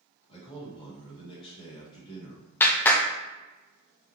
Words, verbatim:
I called upon her the next day after dinner.